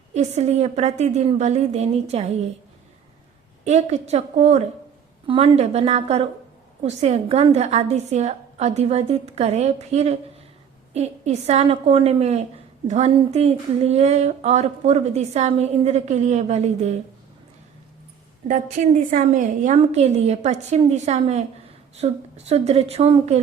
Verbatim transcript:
इसलिए प्रतिदिन बलि देनी चाहिए। एक चकोर मंड बनाकर उसे गंध आदि से अधिवदित करे, फिर ईशान कोण में ध्वंति लिए और पूर्व दिशा में इंद्र के लिए बलि दे, दक्षिण दिशा में यम के लिए, पश्चिम दिशा में शुद्रक्षोम के